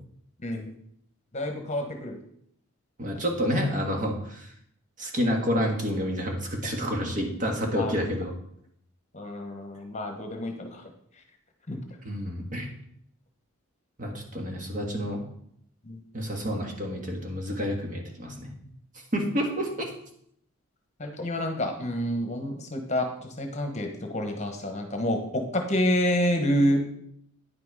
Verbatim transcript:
うん。だいぶ変わってくる。まあ、ちょっとね、あの、好きな子ランキングみたいなの作ってるところして一旦さておきだけど。うーん、まあ、どうでもいいかな。うん。まあ、ちょっとね、育ちの良さそうな人を見てるとむずがゆく見えてきますね。最近はなんか、うん、そういった女性関係ってところに関しては、なんかもう追っかける